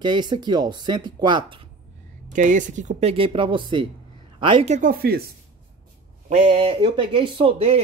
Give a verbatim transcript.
que é esse aqui, ó, o cento e quatro, que é esse aqui que eu peguei pra você. Aí o que que eu fiz? É, eu peguei e soldei